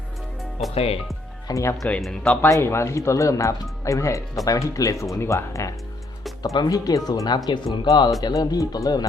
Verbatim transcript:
โอเคแค่นี้ครับเกรดหนึ่งต่อไปมาที่ตัวเริ่มนะครับไอ้ไม่ใช่ต่อไปมาที่เกรดศูนย์ดีกว่าอ่ะต่อไปมาที่เกรดศูนย์นะครับเกรดศูนย์ก็เราจะเริ่มที่ตัวเริ่มนะ